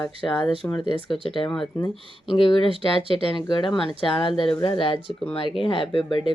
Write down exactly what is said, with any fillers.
ఆదర్శం కూడా తీసుకొచ్చే టైం అవుతుంది. ఇంకా వీడియో స్టార్ట్ చేయడానికి కూడా మన ఛానల్ తరపున రాజ్ కుమార్కి హ్యాపీ బర్త్డే